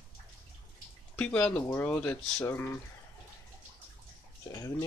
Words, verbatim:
People around the world, it's um do I have any